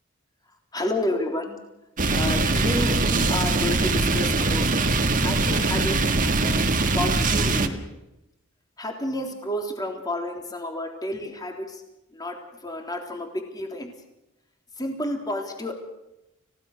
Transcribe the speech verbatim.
Hello everyone. Uh, today we are going to discuss about happy habits and positive. Happiness grows from following some of our daily habits, not uh, not from a big events. Simple positive